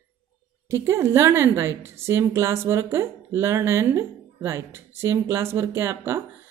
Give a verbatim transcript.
ठीक है। Learn and right, same class work, learn and right, same class work क्या है आपका,